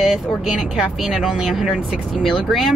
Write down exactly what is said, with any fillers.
with organic caffeine at only one hundred sixty milligrams.